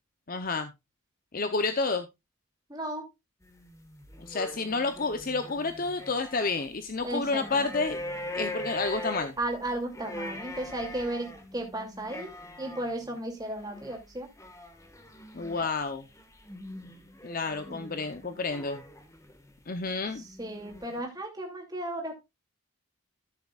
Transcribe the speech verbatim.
Ajá. ¿Y lo cubrió todo? No. O sea, si no lo cu- si lo cubre todo, todo está bien. Y si no cubre una parte, Exactamente. es porque algo está mal. Al- algo está mal. Entonces hay que ver qué pasa ahí. Y por eso me hicieron la biopsia. Wow. Claro, compre- comprendo. Ujú. Sí, pero ajá, ¿qué más queda ahora?